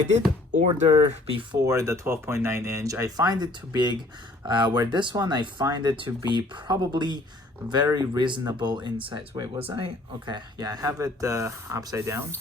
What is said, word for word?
I did order before the twelve point nine inch. I find it too big, uh, where this one I find it to be probably very reasonable in size. Wait, was I? Okay, yeah, I have it uh, upside down.